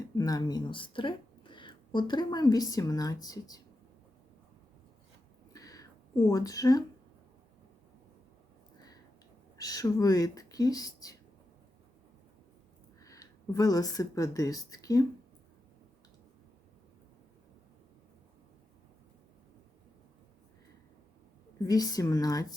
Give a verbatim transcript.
на мінус три, отримаємо вісімнадцять. Отже, швидкість велосипедистки вісімнадцять